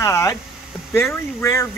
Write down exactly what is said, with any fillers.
had a very rare